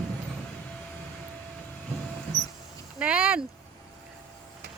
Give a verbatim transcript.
แนน